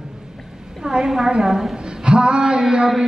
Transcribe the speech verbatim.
Hi, I'm Ariana. Hi, Ariana.